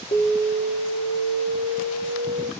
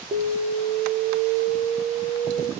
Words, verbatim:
(no speech)